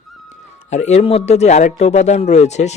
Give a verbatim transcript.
আর এর মধ্যে যে আরেকটা উপাদান রয়েছে